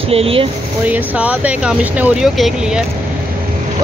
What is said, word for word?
ले लिए और ये साथ एक आमिश ने ओरियो केक लिया है।